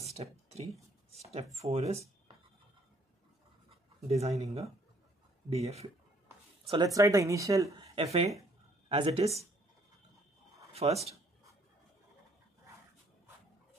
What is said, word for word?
step three. Step four is designing a D F A. So let's write the initial F A as it is. First,